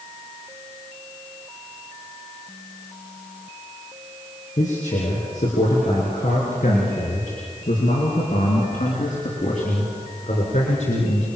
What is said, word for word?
His chair, supported by a carved gunny carriage, was modelled upon hundredth proportion of a thirty-two inch